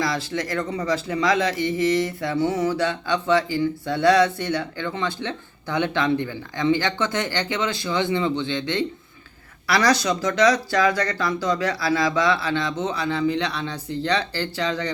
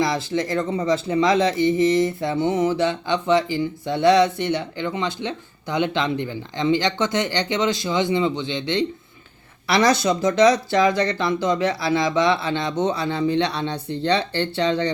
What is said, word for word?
আসলে এরকমভাবে আসলে মালা ইহি সামুদা আফা ইন সালাসিলা এরকম আসলে তাহলে টান দিবেন না। আমি এক কথায় একেবারে সহজ নেমে বুঝিয়ে দিই। আনা শব্দটা চার জায়গায় টানতে হবে, আনাবা, আনাবু, আনামিলা, আনাসিয়া, এই চার জায়গায়